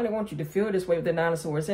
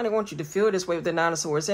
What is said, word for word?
I want you to feel this way with the Nine of Swords.